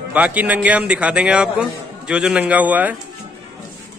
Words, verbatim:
बाकी नंगे हम दिखा देंगे आपको, जो जो नंगा हुआ है।